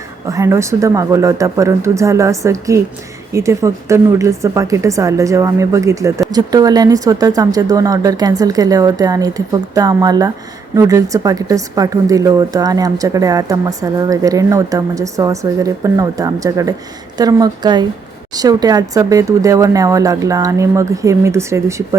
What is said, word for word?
हँडवॉशसुद्धा मागवला होता, परंतु झालं असं की इथे फक्त नूडल्सचं पाकिटच आलं. जेव्हा आम्ही बघितलं तर झेप्टोवाल्यांनी स्वतःच आमच्या दोन ऑर्डर कॅन्सल केल्या होत्या आणि इथे फक्त आम्हाला नूडल्सचं पाकिटच पाठवून दिलं होतं. आणि आमच्याकडे आता मसाला वगैरे नव्हता, म्हणजे सॉस वगैरे पण नव्हता आमच्याकडे. तर मग काय, शेवटी आजचा बेत उद्यावर न्यावा लागला आणि मग हे मी दुसऱ्या दिवशी